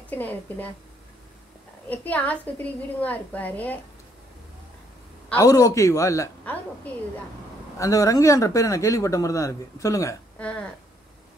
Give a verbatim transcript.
பிரச்சனை இருக்குண்ணே. எப்பயும் ஆஸ்பத்திரி விடுங்க இருப்பாரு. அவரு ஓகேவா இல்ல? அவரு ஓகேதான். அந்த ரங்கையான்ற பேர் நான் கேள்விப்பட்ட மாதிரி தான் இருக்கு. சொல்லுங்க.